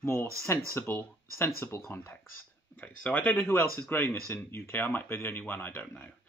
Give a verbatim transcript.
more sensible, sensible context. Okay, so I don't know who else is growing this in U K. I might be the only one, I don't know.